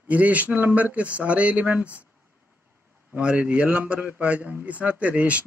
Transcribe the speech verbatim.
Irrational number के सारे elements हमारे रियल नंबर में पाए जाएंगे। इस तरह रेशनल